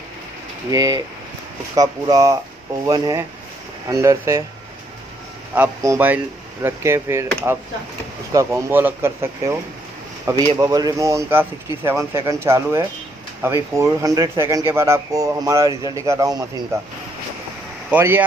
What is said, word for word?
ये उसका पूरा ओवन है अंदर से। आप मोबाइल रख के फिर आप उसका कॉम्बो अलग कर सकते हो। अभी ये बबल रिमूव उनका सड़सठ सेकंड चालू है। अभी चार सौ सेकंड के बाद आपको हमारा रिजल्ट दिखाता हूँ मशीन का। और ये